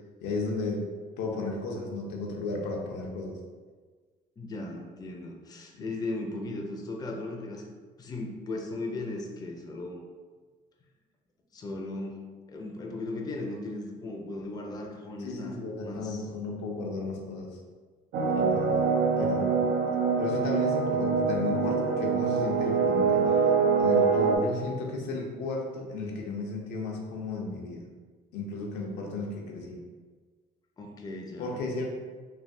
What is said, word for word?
Y ahí es donde puedo poner cosas, no tengo otro lugar para poner cosas. Ya, entiendo. Es de muy poquito. Entonces, todo caso, tú los entregas sin puesto muy bien, es que solo, solo el, el poquito que tienes, no tienes como dónde guardar Sí, cajones, sí, sí, nada o sea, no, no, más. no puedo guardar más cosas. Y pues, pero, pero sí también es importante tener un cuarto porque uno se siente diferente. A ver, yo, yo siento que es el cuarto en el que yo me he sentido más cómodo en mi vida, incluso que en el cuarto en el que crecí. Ok, ya. Porque es cierto.